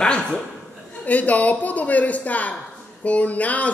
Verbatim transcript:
Pranzo? E dopo dove restare? Col naso